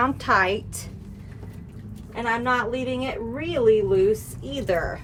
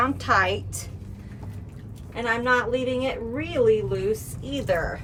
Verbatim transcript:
I'm tight, and I'm not leaving it really loose either.